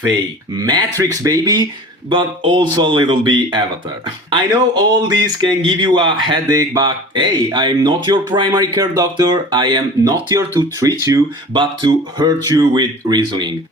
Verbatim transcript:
fake. Matrix, baby! But also a little bit Avatar. I know all this can give you a headache, but hey, I'm not your primary care doctor, I am not here to treat you, but to hurt you with reasoning.